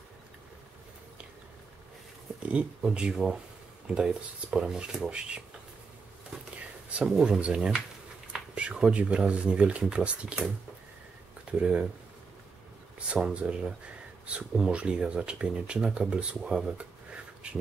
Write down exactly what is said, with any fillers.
I o dziwo daje dosyć spore możliwości. Samo urządzenie przychodzi wraz z niewielkim plastikiem, który sądzę, że umożliwia zaczepienie czy na kabel słuchawek,